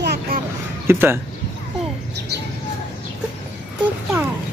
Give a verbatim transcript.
Kita?